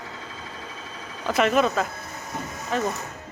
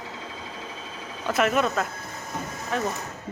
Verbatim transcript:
아, 잘 걸었다. 아이고.